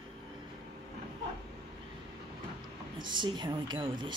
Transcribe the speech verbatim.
Let's see how we go with this.